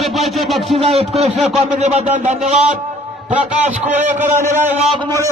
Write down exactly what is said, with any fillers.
रुपयाचे बक्षीस आहे उत्कृष्ट कॉमेडी बद्दल धन्यवाद. प्रकाश कोळेकर आणि वाघमोरे.